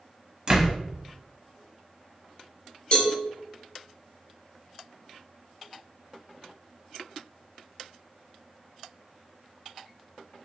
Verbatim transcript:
(no speech)